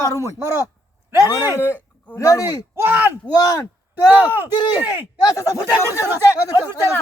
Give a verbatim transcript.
মারো মই মারো ready ready one one two three